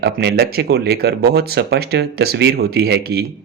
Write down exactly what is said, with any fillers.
अपने लक्ष्य को लेकर बहुत स्पष्ट तस्वीर होती है कि